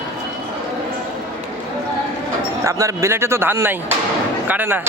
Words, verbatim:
আপনার বিলেটে তো ধান নাই, কাটে না।